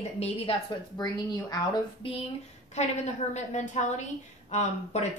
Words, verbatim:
that maybe that's what's bringing you out of being kind of in the hermit mentality. Um, but at